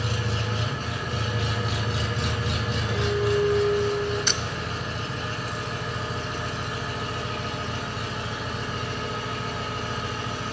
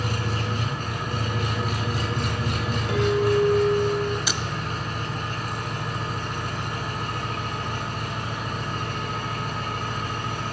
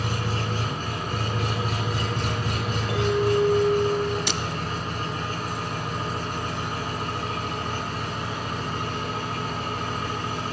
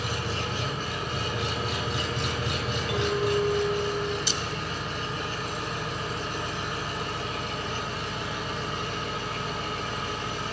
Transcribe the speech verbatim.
(no speech)